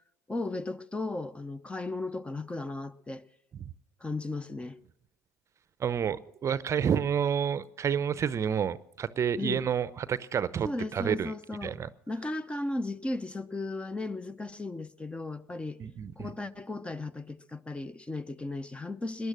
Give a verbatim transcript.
を植えとくと、あの、買い物とか楽だなって感じますね。あ、もう、うわ買い物、買い物せずにもう、家庭、家うん。の畑から取ってそうです、そうそう食べるみたいな。そう。なかなかあの自給自足はね、難しいんですけど、やっぱりうんうんうん。交代交代で畑使ったりしないといけないし、半年